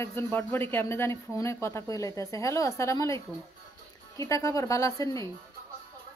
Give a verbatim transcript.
একজন বটবড়ি কেমনে জানি ফোনে কথা কই লাইতেছে। হ্যালো, আসসালামু আলাইকুম। কিতা খবর, ভালো আছেন নি?